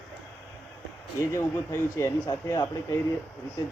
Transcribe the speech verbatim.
એ જે ઊભું થયું છે એની સાથે આપણે કઈ રીતે